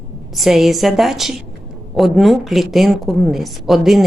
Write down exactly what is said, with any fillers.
цієї задачі одну клітинку вниз. один